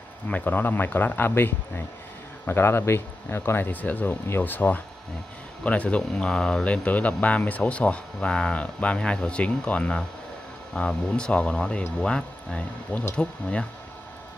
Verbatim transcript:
Mạch của nó là mạch class a bê này. Mạch class a bê. Con này thì sẽ sử dụng nhiều sò này. Con này sử dụng uh, lên tới là ba mươi sáu sò và ba mươi hai sò chính, còn uh, bốn sò của nó thì bù áp, bốn sò thúc rồi nhá.